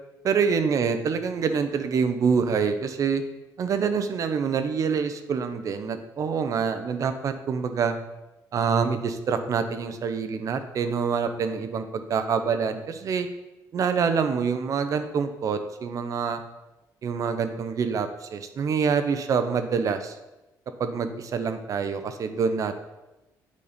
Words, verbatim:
Pero yun nga, eh, talagang gano'n talaga yung buhay kasi ang ganda nung sinabi mo na-realize ko lang din at oo nga, na dapat kumbaga, um, i-distract natin yung sarili natin, humanap tayo ng ibang pagkakaabalahan kasi naalala mo yung mga ganitong thoughts, yung mga yung mga ganitong relapses, nangyayari siya madalas kapag mag-isa lang tayo kasi dun nat